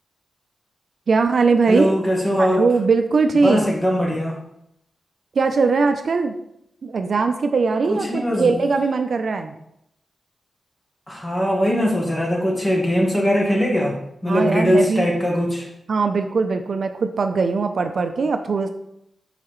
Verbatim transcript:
क्या हाल है भाई। हेलो, कैसे हो आप? हेलो, बिल्कुल बस ठीक। एकदम बढ़िया। क्या चल रहा है आजकल? एग्जाम्स की तैयारी या कुछ नहीं, कुछ बस। खेलने का भी मन कर रहा है? हाँ, वही मैं सोच रहा था, कुछ गेम्स वगैरह खेले क्या? हाँ मतलब यार, मैं रिडल्स भी। टाइप का कुछ। हाँ बिल्कुल बिल्कुल, मैं खुद पक गई हूँ अब पढ़ पढ़ के। अब थोड़ा